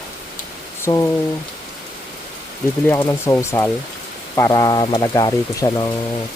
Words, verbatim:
So bibili ako ng sosal para malagari ko siya ng